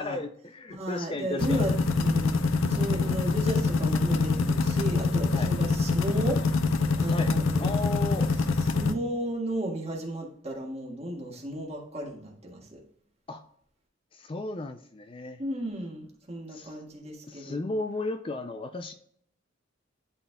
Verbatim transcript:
はい。確かに確かに。そういう美術とかも見てるし、あと私が相撲、はい、相撲のを見始まったらもうどんどん相撲ばっかりになってます。あ、そうなんですうね。ん、そんな感じですけど。相撲もよくあの、私